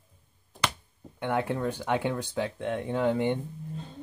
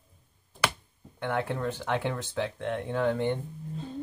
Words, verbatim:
And I can res I can respect that, you know what I mean?